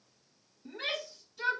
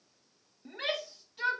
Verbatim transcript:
Mister